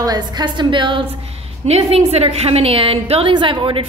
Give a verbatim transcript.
as custom builds, new things that are coming in, buildings I've ordered